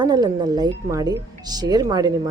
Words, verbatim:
ಚಾನಲನ್ನು ಲೈಕ್ ಮಾಡಿ, ಶೇರ್ ಮಾಡಿ. ನಿಮ್ಮ